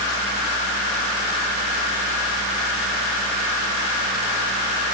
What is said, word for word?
(no speech)